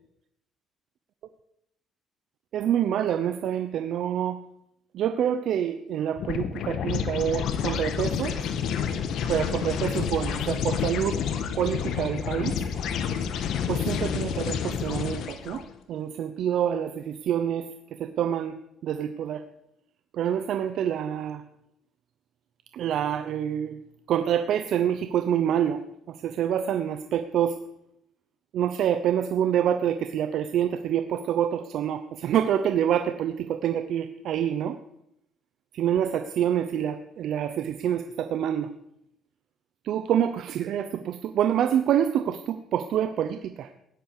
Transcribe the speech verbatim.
Es muy mala, honestamente, no. Yo creo que en la política tiene que haber contrapeso, pero contrapeso por, o sea, por salud política del país, pues siempre tiene que haber cuestionamientos, ¿no? En sentido a las decisiones que se toman desde el poder. Pero honestamente la, la eh, contrapeso en México es muy malo. O sea, se basan en aspectos, no sé, apenas hubo un debate de que si la presidenta se había puesto votos o no. O sea, no creo que el debate político tenga que ir ahí, ¿no? Sino en las acciones y la, las decisiones que está tomando. ¿Tú cómo consideras tu postura? Bueno, más bien, ¿cuál es tu postura política?